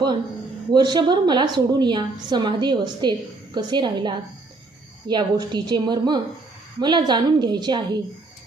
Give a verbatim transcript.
पण वर्षभर मला सोडून या समाधी अवस्थेत कसे राहिलात? या गोष्टीचे मर्म मला जाणून घ्यायचे आहे.